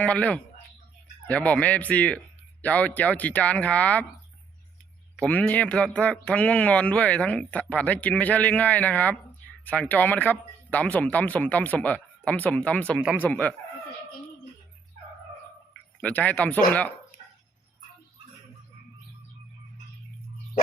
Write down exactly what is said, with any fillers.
มันเร็วอย่าบอกแม่เอฟซีเจ้าเจ้ากี่จานครับผมนี่ทั้งง่วงนอนด้วยทั้งผัดให้กินไม่ใช่เรื่องง่ายนะครับสั่งจองมันครับตำสมตำสมตำสมเออตำสมตำสมตำสมเออเดี๋ยวจะให้ตำส้มแล้ว